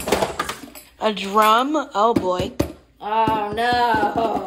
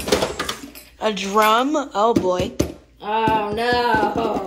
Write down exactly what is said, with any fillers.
A drum? Oh boy. Oh no.